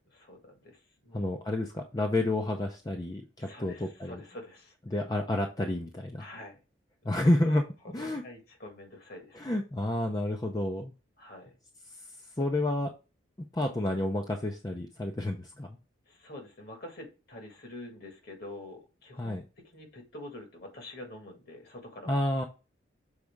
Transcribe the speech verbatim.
そうなんです。あの、あれですか、ラベルを剥がしたり、キャップを取ったり、そうですそうです。で、あ洗ったりみたいな。はい。これが一番めんどくさいですね。ああ、なるほど。はい。それはパートナーにお任せしたりされてるんですか？そうですね、任せたりするんですけど、基本はい。的にペットボトルって私が飲むんで、外からも。ああ。